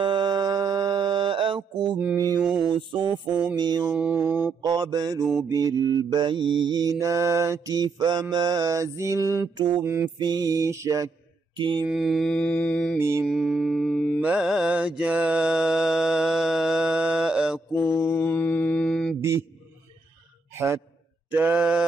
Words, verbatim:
جاءكم يوسف من قبل بالبينات فما زلتم في شك مما جاءكم به حتى